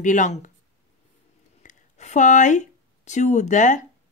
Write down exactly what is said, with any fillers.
belong. Fly to the